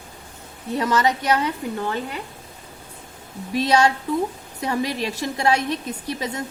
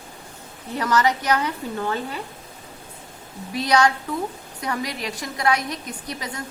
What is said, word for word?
ये हमारा क्या है, फिनॉल है। बी आर टू से हमने रिएक्शन कराई है, किसकी प्रेजेंस